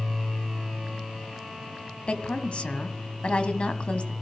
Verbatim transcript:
Beg pardon, sir, but I did not close the